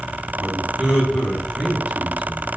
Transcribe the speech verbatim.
I'm a bird, bird, hey, tooty, tooty.